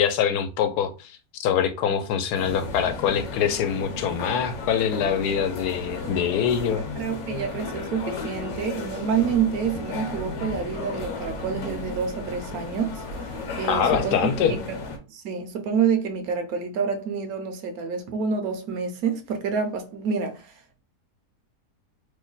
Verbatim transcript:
Ya saben un poco sobre cómo funcionan los caracoles, crecen mucho más, cuál es la vida de, de ellos. Creo que ya creció suficiente. Normalmente, si no me equivoco, la vida de los caracoles es de dos a tres años. Eh, Ah, supongo que mi, bastante. ca- sí, supongo de que mi caracolito habrá tenido, no sé, tal vez uno o dos meses, porque era, bast- mira,